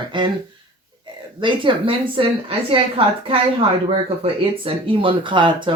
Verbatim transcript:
En weet je, mensen, als jij gaat keihard werken voor iets en iemand gaat